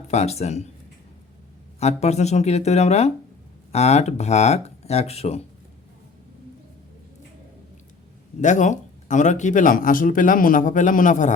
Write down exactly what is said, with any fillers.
Percent. আট percent সমান কী লিখতে পারি আমরা? আট ভাগ একশো। দেখো আমরা কি পেলাম? আসল পেলাম, মুনাফা পেলাম, মুনাফার